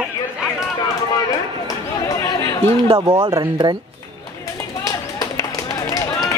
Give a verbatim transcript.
இந்த பால் ரெண்டு ரன்.